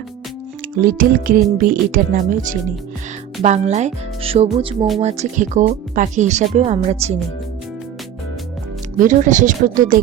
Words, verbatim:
Little green B এটার নামেও চিনি। বাংলায় সবুজ মৌমাছি খেকো পাখি হিসাবেও আমরা চিনি। ভিডিওটা শেষ পর্যন্ত